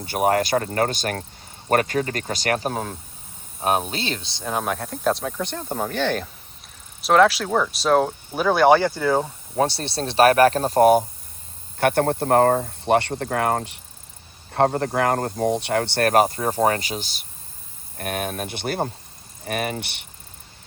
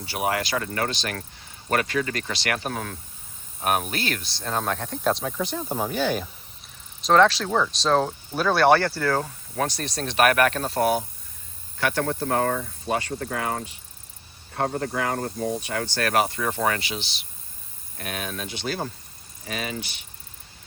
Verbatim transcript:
In July, I started noticing what appeared to be chrysanthemum um, leaves, and I'm like, I think that's my chrysanthemum, yay. So it actually worked. So literally all you have to do, once these things die back in the fall, cut them with the mower, flush with the ground, cover the ground with mulch, I would say about three or four inches, and then just leave them. And